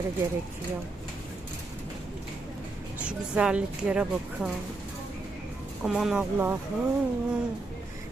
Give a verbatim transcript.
gerekiyor. Şu güzelliklere bakın. Aman Allah'ım.